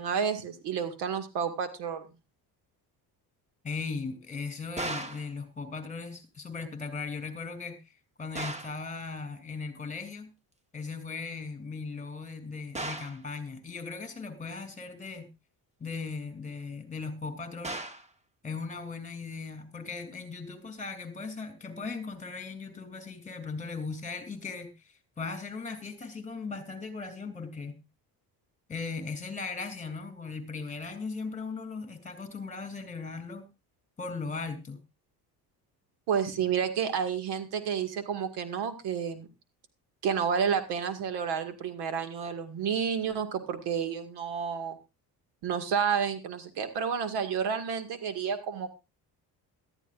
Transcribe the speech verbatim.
a veces y le gustan los Paw Patrol. Ey, eso de, de los Paw Patrol es súper espectacular. Yo recuerdo que cuando yo estaba en el colegio, ese fue mi logo de, de- de campaña. Y yo creo que se lo puedes hacer de, de, de, de los Paw Patrol. Es una buena idea. Porque en YouTube, o sea, que puedes, que puedes encontrar ahí en YouTube así que de pronto le guste a él y que puedas hacer una fiesta así con bastante decoración porque eh, esa es la gracia, ¿no? Por el primer año siempre uno lo- está acostumbrado a celebrarlo por lo alto. Pues sí, mira que hay gente que dice como que no, que, que no vale la pena celebrar el primer año de los niños, que porque ellos no, no saben, que no sé qué. Pero bueno, o sea, yo realmente quería como